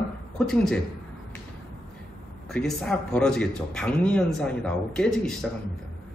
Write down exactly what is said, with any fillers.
코팅제 그게 싹 벌어지겠죠. 박리 현상이 나오고 깨지기 시작합니다.